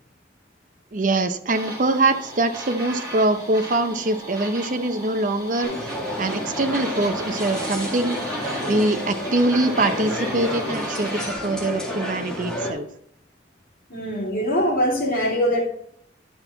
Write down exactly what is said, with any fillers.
Yes, and perhaps that's the most pro- profound shift. Evolution is no longer an external force, it's a, something we actively participate in and shaping the further of humanity itself. Hmm, you know, one scenario that